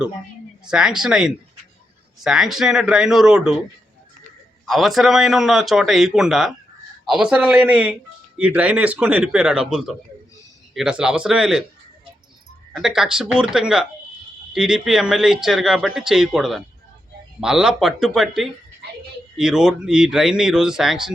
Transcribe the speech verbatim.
Sanction అయింది. Sanction అయిన drain road అవసరమైన ఉన్న చోట వేయకుండా అవసరం లేని ఈ డ్రైన్ వేసుకొని వెళ్ళిపోయారు ఆ డబ్బులతో. ఇక్కడ అసలు అవసరమే లేదు. అంటే కక్షపూరితంగా టీడీపీ ఎమ్మెల్యే ఇచ్చారు కాబట్టి చేయకూడదని మళ్ళా పట్టుపట్టి ఈ రోడ్ ఈ డ్రైన్ని ఈరోజు శాంక్షన్